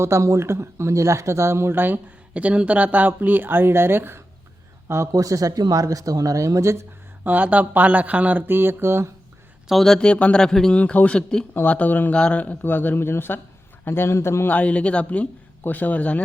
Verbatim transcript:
चौथा मोल्ट म्हणजे लास्टचा मोल्ट आहे. याच्यानंतर आता आपली आळी डायरेक्ट कोळशासाठी मार्गस्थ होणार आहे. म्हणजेच आता पाला खाणार ती एक चौदा ते पंधरा फिडिंग खाऊ शकते वातावरण गार किंवा गरमीच्यानुसार, आणि त्यानंतर मग आळी लगेच आपली कोळशावर जाण्यास